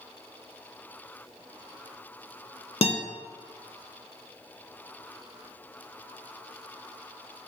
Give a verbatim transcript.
(no speech)